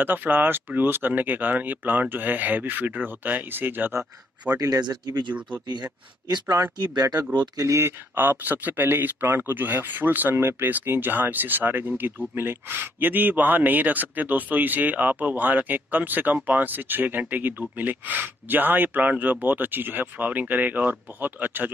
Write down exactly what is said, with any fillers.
ज़्यादा flowers produce करने के कारण ये प्लांट जो है हैवी फीडर होता है, इसे ज़्यादा फर्टिलाइज़र की भी ज़रूरत होती है। इस प्लांट की बेटर ग्रोथ के लिए आप सबसे पहले इस प्लांट को जो है फुल सन में प्लेस करें, जहां इसे सारे दिन की धूप मिले। यदि वहां नहीं रख सकते दोस्तों, इसे आप वहां रखें कम से कम पाँच से छः घंटे की धूप मिले, जहां ये प्लांट जो है बहुत अच्छी जो है फ्लावरिंग करेगा और बहुत अच्छा जो